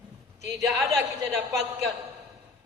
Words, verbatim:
tidak ada kita dapatkan